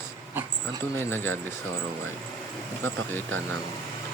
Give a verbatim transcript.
Ang tunay na godly sorrow ay nagpapakita ng